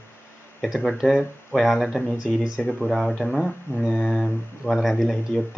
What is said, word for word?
එතකොට ඔයාලට මේ සීරීස් එක පුරාවටම ඔයාලා රැඳිලා හිටියොත්